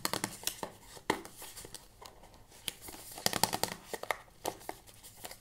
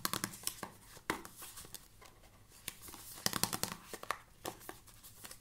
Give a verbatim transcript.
(no speech)